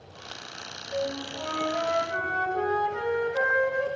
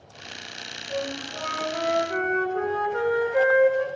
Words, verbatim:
(no speech)